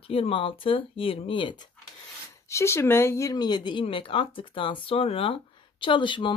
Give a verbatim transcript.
yirmi altı, yirmi yedi. Şişime yirmi yedi ilmek attıktan sonra çalışmamı